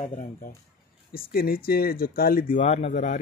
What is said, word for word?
साधारण का। इसके नीचे जो काली दीवार नज़र आ रही